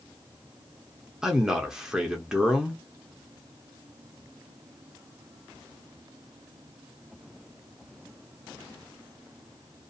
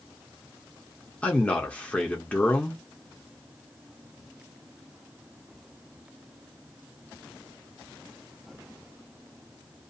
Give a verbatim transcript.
I'm not afraid of Durham.